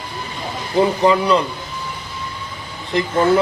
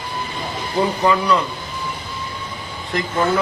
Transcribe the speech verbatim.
কোন কর্নল সেই কর্নল